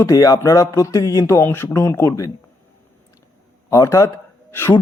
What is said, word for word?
তে আপনারা প্রত্যেকে কিন্তু অংশগ্রহণ করবেন। অর্থাৎ সূর্য